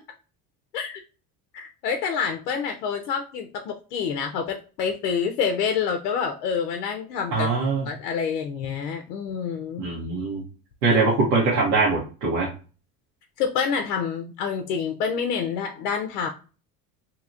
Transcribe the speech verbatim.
เฮ้ยแต่หลานเปิ้ลเนี่ยเขาชอบกินตอกบกกี่นะเขาก็ไปซื้อเซเว่นเราก็แบบเออมานั่งอ๋ทำกับออะไรอย่างเงี้ยอืมอืมก็แสดงว่าคุณเปิ้ลก็ทำได้หมดถูกไหมคือเปิ้ลน่ะทำเอาจริงๆเปิ้ลไม่เน้นด้านด้านทำ